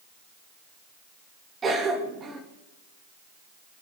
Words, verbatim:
(no speech)